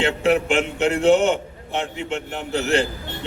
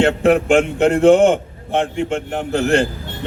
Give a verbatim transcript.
Chapter બંધ કરી દો, પાર્ટી બદનામ થશે.